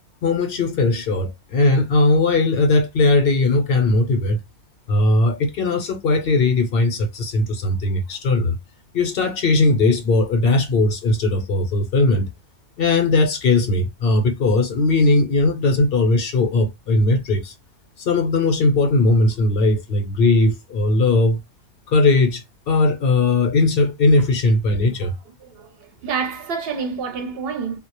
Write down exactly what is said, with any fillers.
how much you fell short. And uh, while uh, that clarity, you know, can motivate, uh, it can also quietly redefine success into something external. You start chasing dashboard, uh, dashboards instead of uh, fulfillment, and that scares me uh, because meaning, you know, doesn't always show up in metrics. Some of the most important moments in life, like grief or love, courage, are uh, inse- inefficient by nature. That's such an important point.